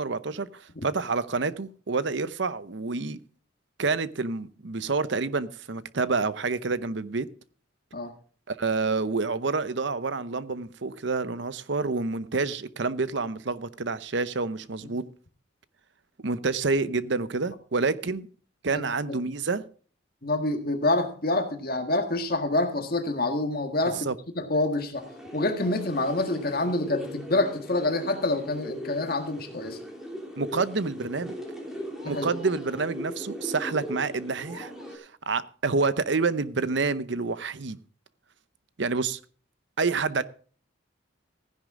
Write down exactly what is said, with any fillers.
أربعتاشر فتح على قناته وبدأ يرفع، وكانت الم... بيصور تقريبا في مكتبة أو حاجة كده جنب البيت. اه آه وعبارة إضاءة عبارة عن لمبة من فوق كده لونها أصفر، والمونتاج الكلام بيطلع متلخبط كده على الشاشة ومش مظبوط، مونتاج سيء جدا وكده، ولكن كان عنده ميزة. ده بي- بي- بيعرف بيعرف يعني بيعرف يشرح وبيعرف يوصلك المعلومة وبيعرف بالظبط. يبسطك وهو بيشرح. وغير كمية المعلومات اللي كانت عنده اللي كانت بتجبرك تتفرج عليه حتى لو كان الإمكانيات عنده مش كويسة. مقدم البرنامج دي حقيقة. مقدم البرنامج نفسه سحلك معاه الدحيح. ع- هو تقريبا البرنامج الوحيد، يعني بص، اي حد